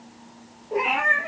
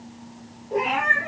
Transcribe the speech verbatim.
(no speech)